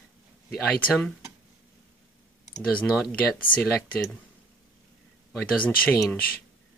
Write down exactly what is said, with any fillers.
the item does not get selected, or it doesn't change